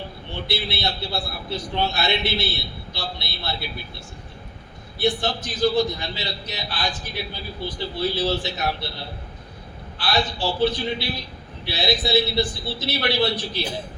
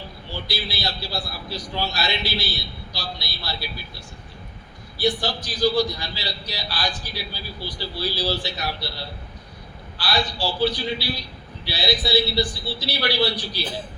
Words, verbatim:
Motive नहीं, आपके पास आपके स्ट्रॉन्ग आर एंड डी नहीं है, तो आप नई मार्केट बिल्ड कर सकते हो। ये सब चीज़ों को ध्यान में रख के आज की डेट में भी फोस्टेप वही लेवल से काम कर रहा है। आज अपॉर्चुनिटी डायरेक्ट सेलिंग इंडस्ट्री उतनी बड़ी बन चुकी है